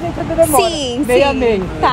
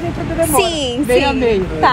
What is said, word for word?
Sim, meio sim. A meio. Tá.